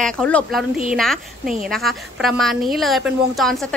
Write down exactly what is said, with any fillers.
เขาหลบเราทันทีนะนี่นะคะประมาณนี้เลยเป็นวงจรสเต